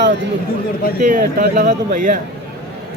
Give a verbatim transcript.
touch लगा तो भैया